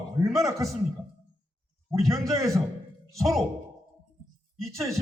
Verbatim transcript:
얼마나 컸습니까? 우리 현장에서 서로 이천십